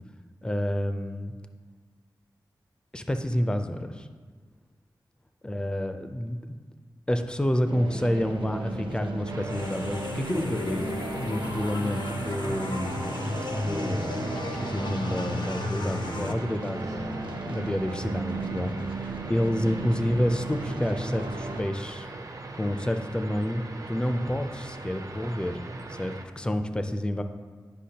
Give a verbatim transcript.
Um, espécies invasoras. Uh, as pessoas aconselham lá a ficar com as espécies invasoras, porque aquilo que eu digo no regulamento da Autoridade da Biodiversidade em Portugal, eles, inclusive, se tu pescares certos peixes com um certo tamanho, tu não podes sequer devolver, certo? Porque são espécies invasoras.